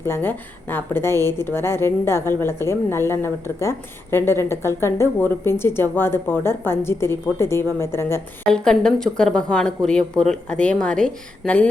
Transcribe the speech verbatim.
நான் அப்படி தான் ஏற்றிட்டு வரேன். ரெண்டு அகல் விளக்குலையும் நல்லெண்ணெய் விட்டுருக்கேன். ரெண்டு ரெண்டு கல்கண்டு, ஒரு பிஞ்சு ஜவ்வாது பவுடர், பஞ்சு திரி போட்டு தீபம் ஏற்றுறேங்க. கல்கண்டும் சுக்கர பகவானுக்கு உரிய பொருள். அதே மாதிரி நல்ல